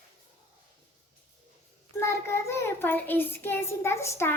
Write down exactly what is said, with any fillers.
కదా ఇసుకేసిన తర్వాత స్టార్ట్